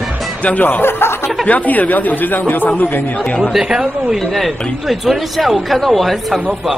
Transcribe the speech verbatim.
这样就好，不要剃了，不要剃，我觉得这样留长度给你。我等一下录影哎。对，昨天下午看到我还是长头发。